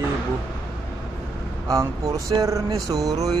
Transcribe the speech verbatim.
Ang purser ni Suroy